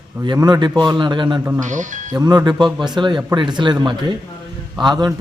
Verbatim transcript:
Yemmiganur depot వాళ్ళని అడగండి అంటున్నారు. యమునూరు డిపోకి బస్సులో ఎప్పుడు ఇడిచలేదు మాకు. ఆదోని